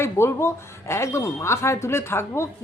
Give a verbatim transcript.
বলবো, একদম মাথায় তুলে থাকবো।